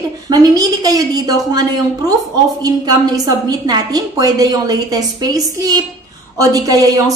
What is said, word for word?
Mamimili kayo dito kung ano yung proof of income na isubmit natin. Pwede yung latest payslip o di kaya yung